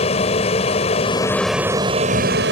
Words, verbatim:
(no speech)